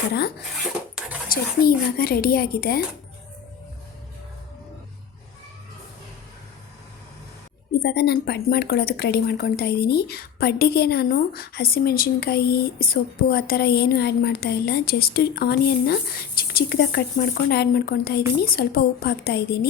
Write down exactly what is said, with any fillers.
ಥರ. ಚಟ್ನಿ ಇವಾಗ ರೆಡಿಯಾಗಿದೆ. ಇವಾಗ ನಾನು ಪಡ್ಡು ಮಾಡ್ಕೊಳ್ಳೋದಕ್ಕೆ ರೆಡಿ ಮಾಡ್ಕೊಳ್ತಾ ಇದ್ದೀನಿ. ಪಡ್ಡಿಗೆ ನಾನು ಹಸಿಮೆಣಸಿನ್ಕಾಯಿ ಸೊಪ್ಪು ಆ ಥರ ಏನೂ ಆ್ಯಡ್ ಮಾಡ್ತಾಯಿಲ್ಲ. ಜಸ್ಟ್ ಆನಿಯನ್ನ ಚಿಕ್ಕ ಚಿಕ್ಕದಾಗಿ ಕಟ್ ಮಾಡ್ಕೊಂಡು ಆ್ಯಡ್ ಮಾಡ್ಕೊಳ್ತಾ ಇದ್ದೀನಿ. ಸ್ವಲ್ಪ ಉಪ್ಪು ಹಾಕ್ತಾಯಿದ್ದೀನಿ.